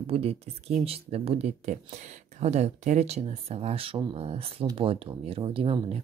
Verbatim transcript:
budete, s kim ćete da budete kao da je opterećena sa vašom slobodom, jer ovdje imamo